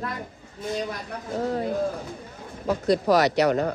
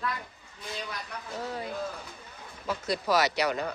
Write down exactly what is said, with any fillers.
ร่างเมวัดมาเอ้ยบ่คิดพ่อเจ้าเนาะ